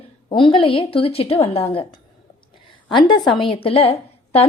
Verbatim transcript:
உங்களையே துதிச்சிட்டு வந்தாங்க. அந்த சமயத்தில் தன்